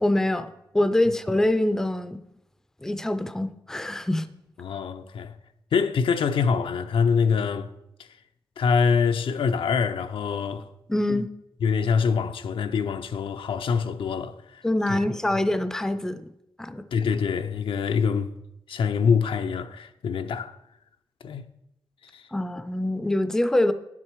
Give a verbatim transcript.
我没有，我对球类运动一窍不通。哦，OK，其实皮克球挺好玩的，它的那个它是二打二，然后嗯，有点像是网球，但比网球好上手多了。就拿一个小一点的拍子打的。对对对，一个一个像一个木拍一样在那边打。对，嗯，有机会吧。